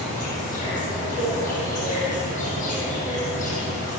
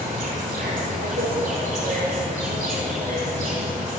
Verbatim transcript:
(no speech)